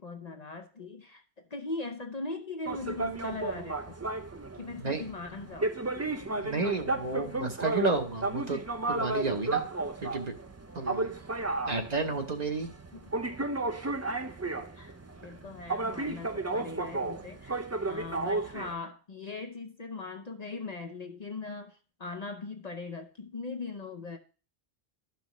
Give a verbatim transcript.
बहुत नाराज थी। कहीं ऐसा तो नहीं कि कि मैं नहीं मान जाऊं? नहीं, वो मस्का क्यों लगाऊंगा? वो तो तुम मानी जाओगी ना, क्योंकि एडलाइन हो तो मेरी। Und die können auch schön einfrieren. Aber dann bin ich damit ausverkauft. Soll ich damit damit nach Hause nehmen? हाँ, ये चीज से मान तो गई मैं, लेकिन आना भी पड़ेगा। कितने दिन हो गए